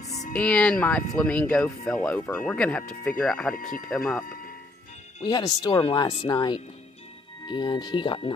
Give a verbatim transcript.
And my flamingo fell over. We're going to have to figure out how to keep him up. We had a storm last night, and he got knocked